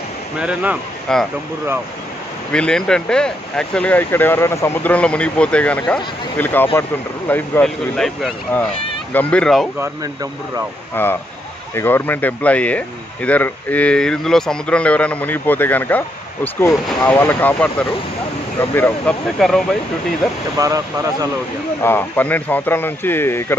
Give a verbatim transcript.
గంబూర్రావు. వీళ్ళు ఏంటంటే యాక్చువల్గా ఇక్కడ ఎవరైనా సముద్రంలో మునిగిపోతే కనుక వీళ్ళు కాపాడుతుంటారు. Life gourd life gourd Gambhir రావు, గవర్నమెంట్ గంభీర్ రావు, ఈ గవర్నమెంట్ ఎంప్లాయీ. ఇద్దరు ఇందులో సముద్రంలో ఎవరైనా మునిగిపోతే కనుక उसको వాళ్ళు కాపాడతారు. గంభీర్ రావు. కబ్ సే కర్ రహా హూ భాయ్ డ్యూటీ ఇదర్? బారా బారా సాల్ హో గయా. పన్నెండు సంవత్సరాల నుంచి ఇక్కడ